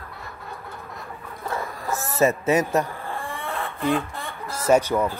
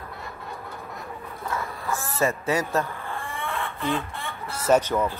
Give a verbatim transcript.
setenta e sete ovos.